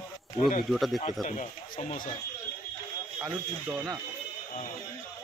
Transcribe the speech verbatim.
পুরো ভিডিওটা দেখতে থাকুন। সমস্যা আলুর পুর দাও না।